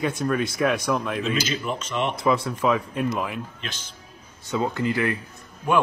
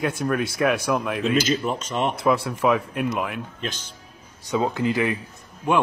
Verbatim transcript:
Getting really scarce, aren't they? The, the midget blocks are. twelve seventy-five inline. Yes. So what can you do? Well,